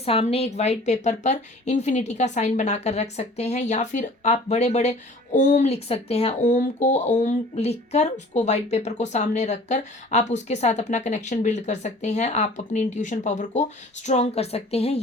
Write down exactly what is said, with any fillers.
सामने एक white paper पर इन्फिनिटी का साइन बनाकर रख सकते हैं, या फिर आप बड़े बड़े ओम लिख सकते हैं। ओम को ओम लिखकर उसको वाइट पेपर को सामने रखकर आप उसके साथ अपना कनेक्शन बिल्ड कर सकते हैं। आप अपनी इंट्यूशन पावर को स्ट्रॉन्ग कर सकते हैं।